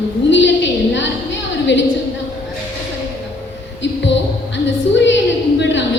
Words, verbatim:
பூமியில இருக்க எல்லாருக்குமே அவர் வெளிச்சம் தான். இப்போ அந்த சூரியனை கும்பிடுறாங்க,